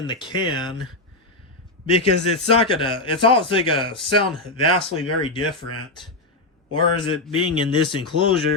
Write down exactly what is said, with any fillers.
in the can, because it's not gonna, it's obviously gonna sound vastly very different. Or is it being in this enclosure?